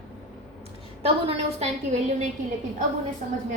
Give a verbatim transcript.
तब उन्होंने उस टाइम की वैल्यू नहीं की, लेकिन अब उन्हें समझ में